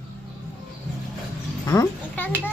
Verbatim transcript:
Huh?